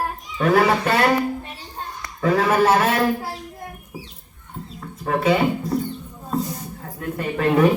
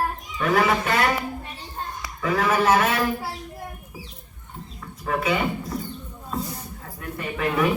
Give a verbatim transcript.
Roll number ten. Roll number eleven. Okay. Attendance అయిపోయింది.